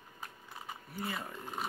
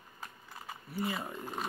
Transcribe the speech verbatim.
you know,